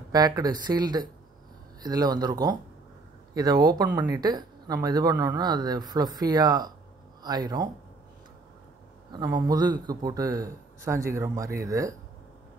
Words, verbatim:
Packed sealed இதில் வந்திருக்கும். இதை ஓப்பன் பண்ணிவிட்டு நம்ம இது பண்ணோன்னா அது ஃப்ளஃபியாக ஆயிரும். நம்ம முதுகுக்கு போட்டு சாஞ்சிக்கிற மாதிரி இது.